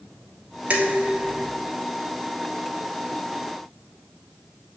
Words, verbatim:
(no speech)